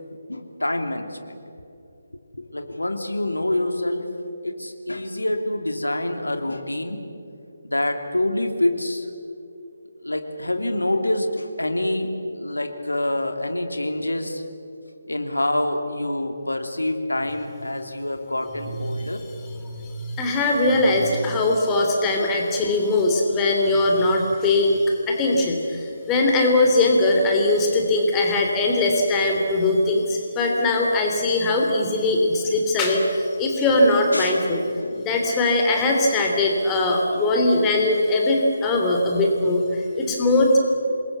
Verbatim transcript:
time actually. Like once you know yourself, it's easier to design a routine that truly fits. Like have you noticed any like uh, any changes in how you perceive time as you have gotten older? I have realized how fast time actually moves when you're not paying attention. When I was younger, I used to think I had endless time to do things, but now I see how easily it slips away if you're not mindful. That's why I have started uh, valu- valuing every hour a bit more. It's more